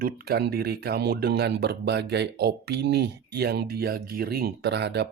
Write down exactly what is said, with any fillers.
menyudutkan diri kamu dengan berbagai opini yang dia giring terhadap